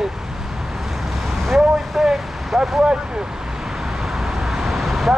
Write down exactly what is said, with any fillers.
The only thing, God bless you.